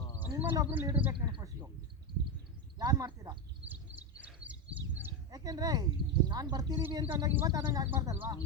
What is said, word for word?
ನಿಮ್ಮನ್ನೊಬ್ರು leader ಬೇಕು ನಾನು first. ಯಾರು ಮಾಡ್ತೀರಾ? ಯಾಕೆಂದರೆ ನಾನು ಬರ್ತಿದ್ದೀವಿ ಅಂತ ಅಂದಾಗ ಇವತ್ತು ಆದಂಗೆ ಆಗಬಾರ್ದಲ್ವಾ?